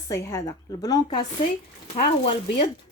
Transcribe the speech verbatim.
هذا البلون كاسي، ها هو البيض